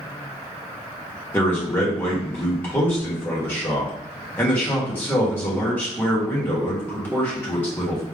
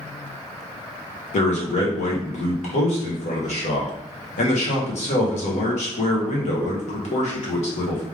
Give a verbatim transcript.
There is a red, white, and blue post in front of the shop, and the shop itself is a large square window out of proportion to its little